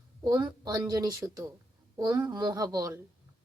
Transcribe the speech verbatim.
ওম অঞ্জনী সুতো, ওম মহাবল।